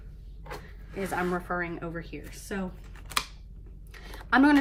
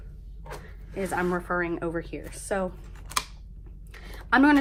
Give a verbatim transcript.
is I'm referring over here. So I'm going to